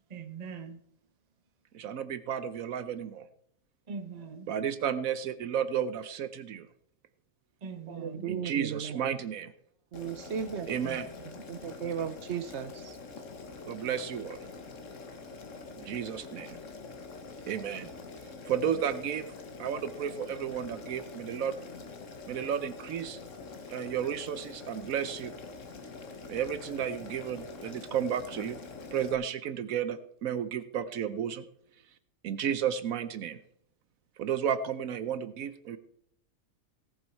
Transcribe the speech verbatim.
Amen. It shall not be part of your life anymore. Amen. By this time next year, the Lord God would have settled you. Amen. In Jesus' mighty name. Receive it. Amen. In the name of Jesus. God bless you all. In Jesus' name. Amen. For those that gave, I want to pray for everyone that gave. May the Lord, may the Lord increase uh, your resources and bless you. May everything that you've given, let it come back to you. President shaking together, men will give back to your bosom. In Jesus' mighty name. For those who are coming and want to give,